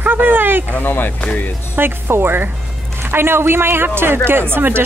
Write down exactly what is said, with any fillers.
Probably like... I don't know my periods. Like four. I know we might have to get some additional...